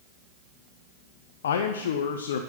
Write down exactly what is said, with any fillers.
I am sure Sir